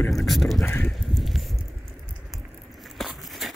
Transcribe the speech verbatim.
экструдер.